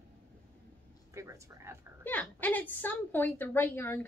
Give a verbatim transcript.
favorites forever. Yeah, but. And at some point, the right yarn